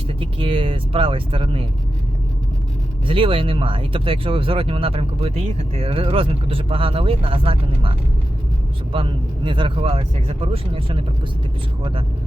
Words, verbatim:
тільки з правої сторони. З лівої нема. І тобто, якщо ви в зворотньому напрямку будете їхати, розмітку дуже погано видно, а знаку нема. Щоб вам не зарахувалося як за порушення, якщо не пропустите пішохода.